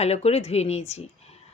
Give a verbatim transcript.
ভালো করে ধুয়ে নিয়েছি।